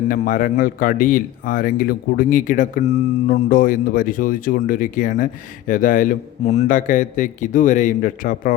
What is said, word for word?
പിന്നെ മരങ്ങൾക്കടിയിൽ ആരെങ്കിലും കുടുങ്ങിക്കിടക്കുന്നുണ്ടോ എന്ന് പരിശോധിച്ചു കൊണ്ടിരിക്കുകയാണ്. ഏതായാലും മുണ്ടക്കയത്തേക്ക് ഇതുവരെയും രക്ഷാപ്രവർത്തനം